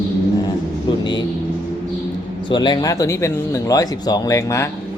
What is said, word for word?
นะรุ่นนี้ส่วนแรงม้าตัวนี้เป็นหนึ่งร้อยสิบสองแรงม้า